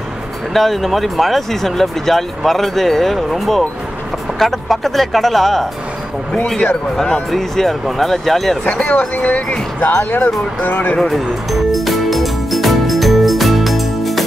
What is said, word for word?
ரெண்டாவது இந்த மாதிரி மழை சீசனில் இப்படி ஜாலி வர்றது ரொம்ப கட பக்கத்துலேயே கடலா கூலியாக இருக்கும். ஆமாம், ப்ரீஸியாக இருக்கும், நல்லா ஜாலியாக இருக்கும். ஜாலியான ரோடு ரோடு ரோடு இது.